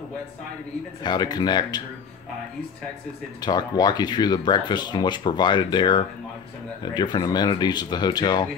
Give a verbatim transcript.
how to connect, talk, walk you through the breakfast and what's provided there, uh, different amenities of the hotel.